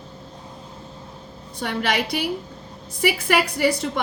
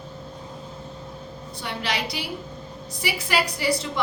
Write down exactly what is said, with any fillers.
So I am writing six x raised to power